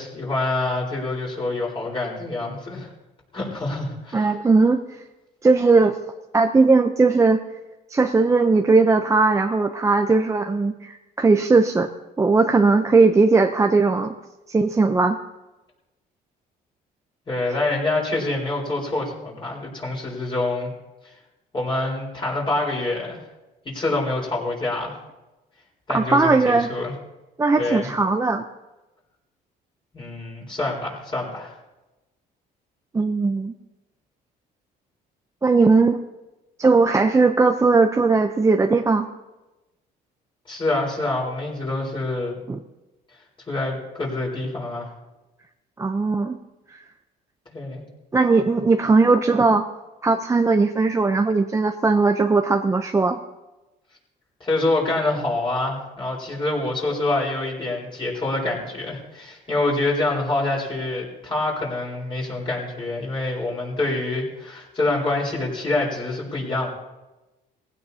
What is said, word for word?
喜欢啊，最多就说有好感这个样子。哎，可能就是哎，毕竟就是确实是你追的他，然后他就说嗯可以试试，我我可能可以理解他这种心情吧。对，但人家确实也没有做错什么吧，就从始至终，我们谈了八个月，一次都没有吵过架，啊，但就这么结八个月束了。那还挺对，长的。嗯，算吧，算吧。嗯，那你们就还是各自住在自己的地方。是啊，是啊，我们一直都是住在各自的地方啊。哦，对，那你你你朋友知道他撺掇你分手，然后你真的分了之后，他怎么说？他就说我干得好啊，然后其实我说实话也有一点解脱的感觉，因为我觉得这样子耗下去，他可能没什么感觉，因为我们对于这段关系的期待值是不一样的。